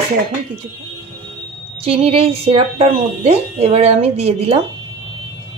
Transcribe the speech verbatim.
এখন কিছুক্ষণ চিনির এই সিরাপটার মধ্যে এবারে আমি দিয়ে দিলাম